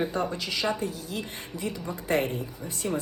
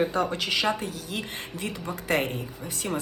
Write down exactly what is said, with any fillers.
та очищати її від бактерій. Всі ми